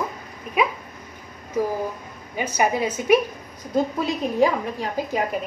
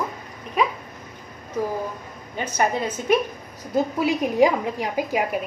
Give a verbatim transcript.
ठीक है। तो लेट्स स्टार्ट द रेसिपी। दूध पुली के लिए हम लोग यहाँ पे क्या करेंगे,